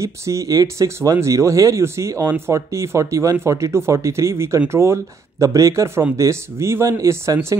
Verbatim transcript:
Keep C eight six one zero. Here you see on forty, forty-one, forty-two, forty-three, we control the breaker from this. V one is sensing